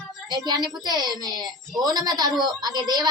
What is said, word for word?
ඒ කියන්නේ පුතේ මේ ඕනම දරුවෝ මගේ දේව